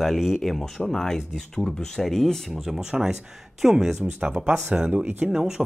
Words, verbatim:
ali emocionais, distúrbios seríssimos emocionais que o mesmo estava passando e que não sofreu